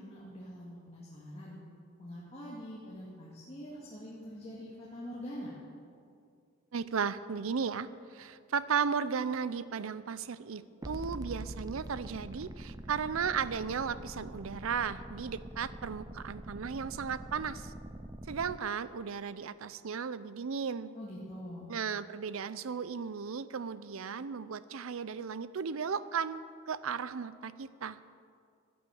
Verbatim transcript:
Karena udah lama penasaran, mengapa di padang pasir sering terjadi fata morgana? Baiklah, begini ya. Fata Morgana di padang pasir itu biasanya terjadi karena adanya lapisan udara di dekat permukaan tanah yang sangat panas. Sedangkan udara di atasnya lebih dingin. Oh gitu. Nah, perbedaan suhu ini kemudian membuat cahaya dari langit itu dibelokkan ke arah mata kita.